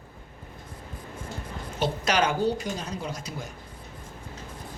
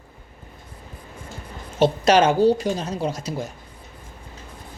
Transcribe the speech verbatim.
없다라고 표현을 하는 거랑 같은 거야.